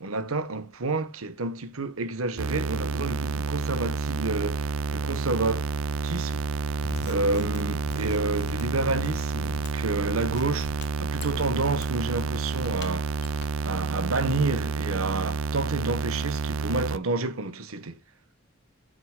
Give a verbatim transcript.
on atteint un point qui est un petit peu exagéré. On a besoin de beaucoup de conservati- de, de conservatisme euh, et euh, de libéralisme que la gauche a plutôt tendance, moi j'ai l'impression, à, à, à bannir et à tenter d'empêcher, ce qui pour moi est un danger pour notre société.